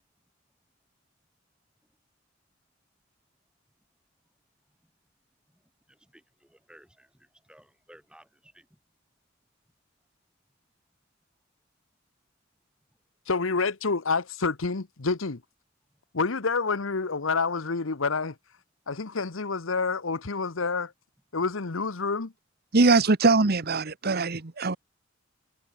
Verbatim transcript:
And speaking to the Pharisees, he was telling them they're not his sheep. So we read through Acts thirteen. J T, were you there when we when I was reading? When I, I think Kenzie was there. O T was there. It was in Lou's room. You guys were telling me about it, but I didn't. I